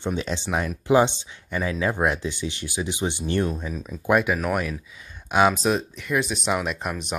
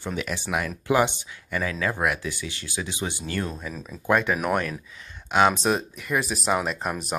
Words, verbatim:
from the S nine Plus, and I never had this issue, so this was new and, and quite annoying. Um, so here's the sound that comes